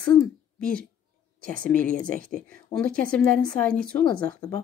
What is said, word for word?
bir kəsim eləyəcəkdir. Onda kəsimlərin sayı neçə olacaqdır? Bax,